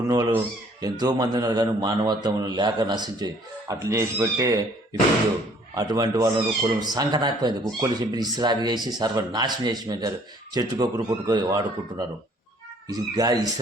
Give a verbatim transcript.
ఉన్నవాళ్ళు ఎంతోమంది ఉన్నారు, కానీ మానవత్వం లేక నశించి అట్లా చేసి పెట్టే ఇప్పుడు అటువంటి వాళ్ళు కులం సంకనాకపోయింది. కుక్కలు చెప్పి ఇస్రాకి చేసి సర్వనాశనం చేసి పెట్టారు. చెట్టుకొకరు కొట్టుకొని వాడుకుంటున్నారు. ఇది గా